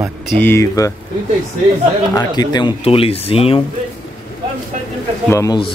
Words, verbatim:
Ativa. Aqui tem um tulizinho. Vamos